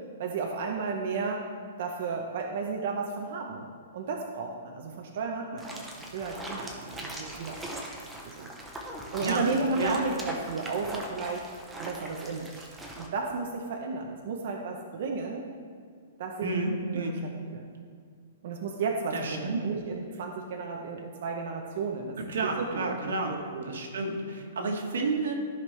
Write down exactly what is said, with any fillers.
weil sie auf einmal mehr dafür, weil, weil sie da was von haben. Und das braucht man, also von Steuern hat man das. Und Unternehmen haben ja auch nichts dafür, außer vielleicht besseres Image. Und das muss sich verändern. Es muss halt was bringen, dass sich mhm. durchhalten wird. Und es muss jetzt was bringen, nicht in zwanzig Generationen, in zwei Generationen. Das klar, klar, klar, das stimmt. Aber ich finde,